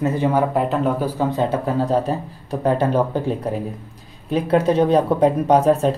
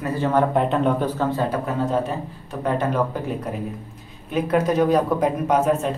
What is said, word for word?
इसमें से जो हमारा पैटर्न लॉक है उसका हम सेटअप करना चाहते हैं तो पैटर्न लॉक पे क्लिक करेंगे। क्लिक करते जो भी आपको पैटर्न पासवर्ड सेट